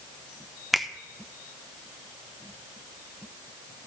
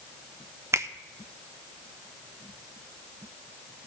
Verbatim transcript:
(no speech)